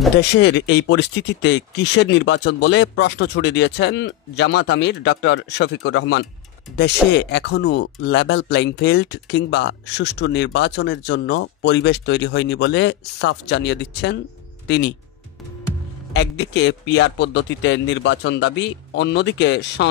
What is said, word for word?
দেশের এই পরিস্থিতিতে কিসের নির্বাচন বলে প্রশ্ন ছুড়ে দিয়েছেন জামাত আমির ডক্টর শফিকুর রহমান। দেশে এখনও লেভেল প্লেইং ফিল্ড কিংবা সুষ্ঠু নির্বাচনের জন্য পরিবেশ তৈরি হয়নি বলে সাফ জানিয়ে দিচ্ছেন তিনি। একদিকে পিআর পদ্ধতিতে নির্বাচন দাবি, অন্যদিকে